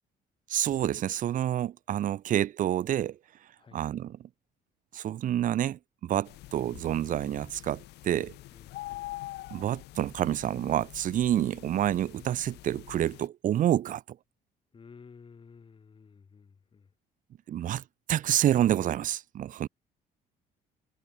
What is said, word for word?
そうですね、その、あの、系統で、はい。あの、そんなね、バットを存在に扱って、バットの神様は次にお前に打たせてくれると思うかと。うーん、うんうんうん。全く正論でございます。もうほん